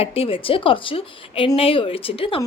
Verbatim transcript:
ചട്ടി വെച്ച് കുറച്ച് എണ്ണയും ഒഴിച്ചിട്ട് നമ്മൾ